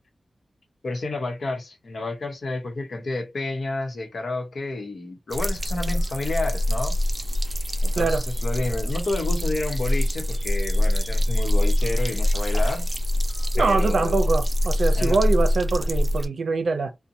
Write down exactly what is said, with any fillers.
Pero sí en la Balcarce. En la Balcarce hay cualquier cantidad de peñas y hay karaoke y lo bueno es que son ambientes familiares, ¿no? Entonces, claro. Es lo lindo. No tuve el gusto de ir a un boliche porque, bueno, yo no soy muy bolichero y no sé bailar. No, pero... yo tampoco. O sea, si voy va a ser porque, porque quiero ir a la,